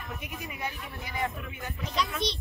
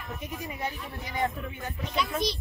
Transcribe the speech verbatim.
¿Por qué que tiene Gary que no tiene Arturo Vidal, por ejemplo?